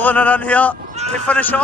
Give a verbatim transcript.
And then here, they finish it off.